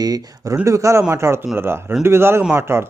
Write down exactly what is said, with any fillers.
రెండు విధాలుగా మాట్లాడుతున్నారా రెండు విధాలుగా మాట్లాడుతున్నారు